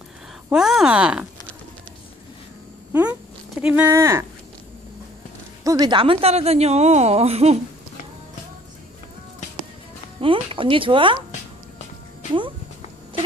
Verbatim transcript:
와! 응? 테리마! 너 왜 나만 따라다녀? 응? 언니 좋아? 응?